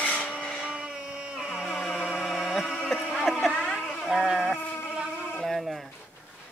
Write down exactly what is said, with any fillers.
Lala.